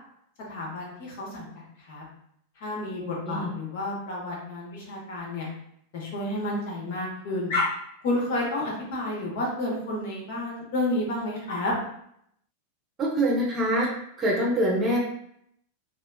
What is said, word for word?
สถาบันที่เขาสังกัดครับถ้ามีบทบาทหรืออืมว่าประวัติงานวิชาการเนี่ยจะช่วยให้มั่นใจมากขึ้นคุณเคยต้องอธิบายหรือว่าเตือนคนในบ้านเรื่องนี้บ้างไหมครับก็เคยนะคะเคยต้องเตือนแม่